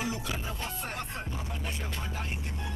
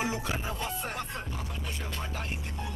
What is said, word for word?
Luka na você, a maneja vai dar em